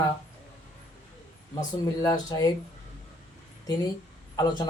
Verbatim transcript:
মাসুম বিল্লাহ সাহেব তিনি আলোচনা